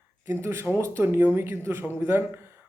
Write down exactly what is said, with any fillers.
কিন্তু সমস্ত নিয়মই কিন্তু সংবিধান